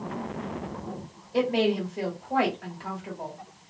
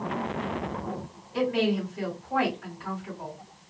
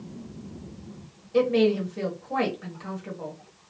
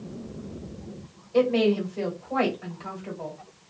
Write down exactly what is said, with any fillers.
It made him feel quite uncomfortable.